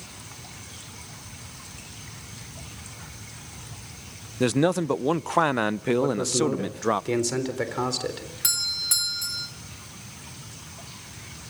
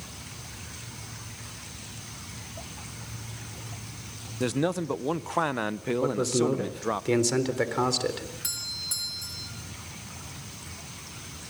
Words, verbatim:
There's nothing but one Quaiman pill what and a soda mint drop. The incentive that caused it.